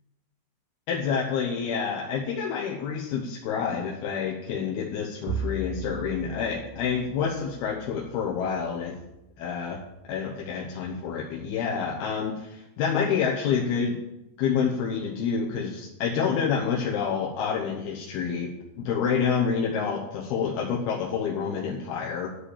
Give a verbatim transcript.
Exactly, yeah. I think I might resubscribe if I can get this for free and start reading. I I was subscribed to it for a while, and I uh I don't think I had time for it, but yeah, um, that might be actually a good good one for me to do because I don't know that much about Ottoman history, but right now I'm reading about the whole a book about the Holy Roman Empire.